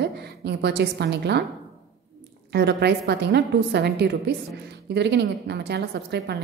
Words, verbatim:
நீங்கள் பர்ச்சேஸ் பண்ணிக்கலாம். அதோட ப்ரைஸ் பார்த்தீங்கன்னா டூ செவன்ட்டி ருபீஸ். இது வரைக்கும் நீங்கள் நம்ம சேனலை சப்ஸ்கிரைப் பண்ணல